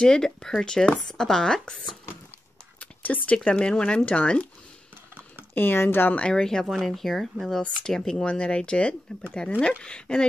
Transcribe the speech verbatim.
did purchase a box to stick them in when I'm done. And um, I already have one in here, my little stamping one that I did. I put that in there. And I